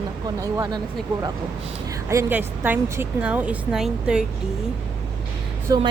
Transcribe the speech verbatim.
Ako, naiwanan na siguro ako. Ayan guys, time check now is nine thirty. So, may